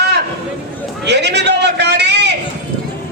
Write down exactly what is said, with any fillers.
ఎనిమిదవ కాడి